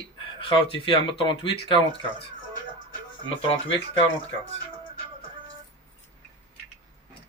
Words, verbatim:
خاوتي فيها من ثمانية وثلاثين ل أربعة وأربعين من ثمانية وثلاثين ل أربعة وأربعين.